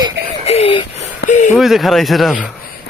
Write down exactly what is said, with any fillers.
ওই যে খারাইছে না